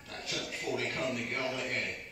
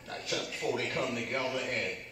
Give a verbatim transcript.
That's at forty, kindly go on ahead.